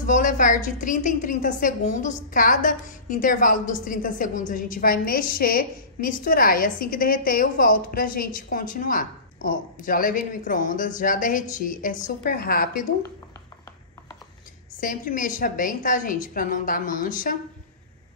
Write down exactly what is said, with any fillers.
Vou levar de trinta em trinta segundos, cada intervalo dos trinta segundos a gente vai mexer, misturar. E assim que derreter eu volto pra gente continuar. Ó, já levei no micro-ondas, já derreti, é super rápido. Sempre mexa bem, tá, gente? Pra não dar mancha.